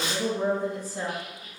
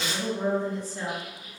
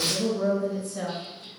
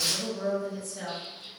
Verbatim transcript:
the world in itself.